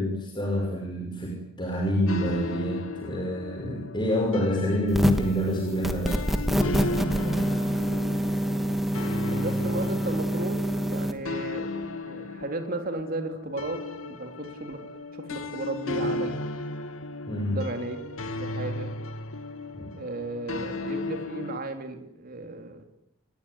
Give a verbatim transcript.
بتستخدم في ال- في التعليم ديت آه، ايه افضل الاساليب اللي ممكن يدرس بيها؟ بالظبط زي ما قلت انت المفروض يعني حاجات مثلا زي الاختبارات، انت المفروض تشوف تشوف الاختبارات دي عملي قدام مم. عينيك. دي حاجة. آه، يبقى في معامل، آه،